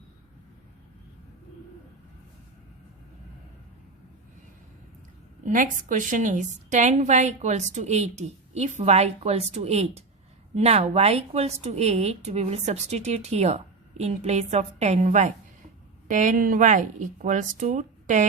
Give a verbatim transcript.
Next question is tan y equals to eighty. If y equals to eight. Now y equals to eight, we will substitute here in place of tan y. Tan y equals to tan